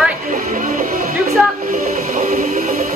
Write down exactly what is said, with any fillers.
Alright, Duke's up!